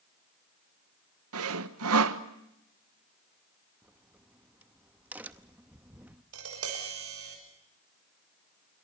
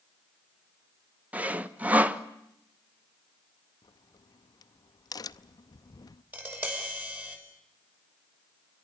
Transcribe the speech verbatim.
(no speech)